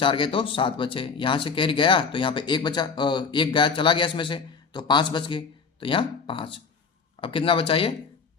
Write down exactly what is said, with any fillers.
चार गए तो सात बचे, यहाँ से कैरी गया तो यहाँ पे एक बचा, एक गया चला गया इसमें से तो पाँच बच गए, तो यहाँ पाँच। अब कितना बचा ये